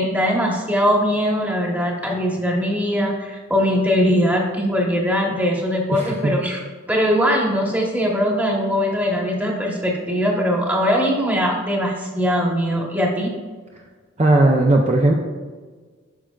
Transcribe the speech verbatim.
Me da demasiado miedo, la verdad, arriesgar mi vida o mi integridad en cualquiera de esos deportes, pero, pero igual, no sé si de pronto en algún momento me cambie esta perspectiva, pero ahora mismo me da demasiado miedo. ¿Y a ti? Ah, no, por ejemplo.